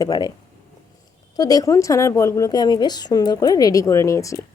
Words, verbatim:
থাকতে পারে। তো দেখুন ছানার বলগুলোকে আমি বেশ সুন্দর করে রেডি করে নিয়েছি।